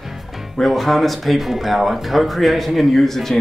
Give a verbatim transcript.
We'll harness people power, co-creating a news agenda